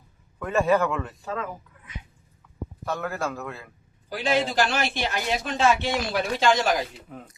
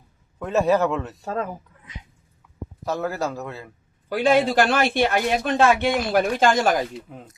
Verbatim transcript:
পয়লা হে খবর লই সারা হোক তার লগে দাম ধরে পয়লা এই দোকানে আইছি আই এক ঘন্টা আগে মোবাইল ওই চার্জ লাগাইছি